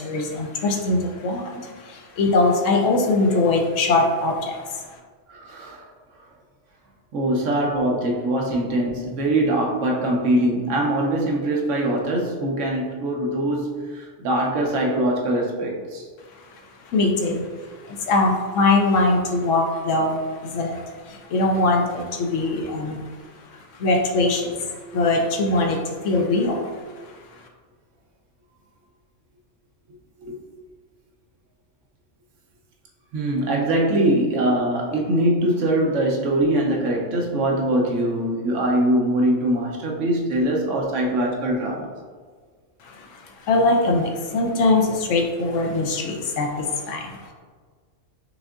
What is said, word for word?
and trusting the plot. It also, I also enjoyed sharp objects. Oh, Sharp Object was intense, very dark but compelling. I'm always impressed by authors who can explore those darker psychological aspects. Me too. It's a fine line to walk, though, isn't it? You don't want it to be um, gratuitous, but you want it to feel real. Hmm, exactly. Uh, it need to serve the story and the characters. What about you? you? Are you more into masterpiece, thrillers, or psychological dramas? I like a mix. Sometimes a straightforward mystery is satisfying,